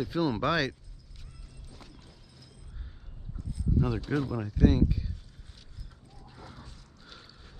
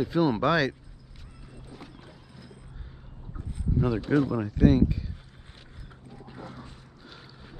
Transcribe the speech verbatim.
Feel him bite. Another good one, I think.